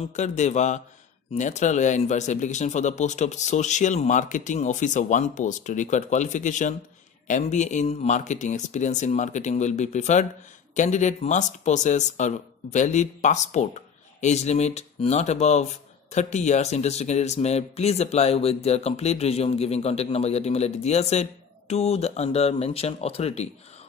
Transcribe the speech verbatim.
Shankar Deva, Netralaya invites application for the post of Social Marketing Officer, one post. Required qualification, M B A in marketing, experience in marketing will be preferred. Candidate must possess a valid passport. Age limit not above thirty years. Interested candidates may please apply with their complete resume, giving contact number, yet email I D दिया से to the under mentioned authority.